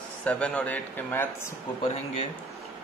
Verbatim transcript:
seven और eight के maths को पढ़ेंगे